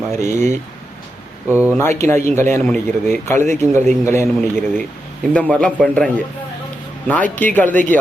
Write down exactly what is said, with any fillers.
மாதிரி நாய்க்கு நாய்க்கும் கல்யாணம் பண்ணிக்கிறது, கழுதைக்கும் கழுதைக்கும் கல்யாணம் பண்ணிக்கிறது, இந்த மாதிரிலாம் பண்ணுறாங்க. நாய்க்கு கழுதைக்கு